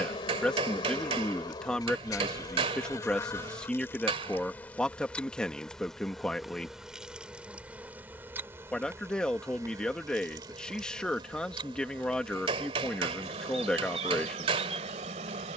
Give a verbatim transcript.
Dressed in the vivid blue that Tom recognized as the official dress of the Senior Cadet Corps, walked up to McKenny and spoke to him quietly. Why, Doctor Dale told me the other day that she's sure Tom's been giving Roger a few pointers in control deck operations.